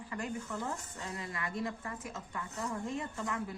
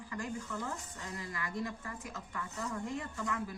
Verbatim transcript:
حبايبي خلاص انا العجينه بتاعتي قطعتها اهي. طبعا